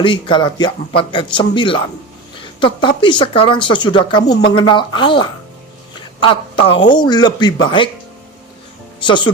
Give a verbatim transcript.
Galatia empat ayat sembilan. Tetapi sekarang sesudah kamu mengenal Allah, atau lebih baik sesudah